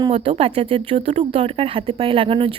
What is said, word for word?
মতো বাচ্চাদের যতটুকু দরকার হাতে পায়ে লাগানোর